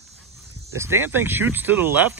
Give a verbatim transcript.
The stand thing shoots to the left.